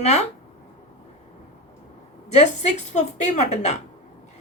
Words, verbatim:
Just six fifty மட்டும்தான்.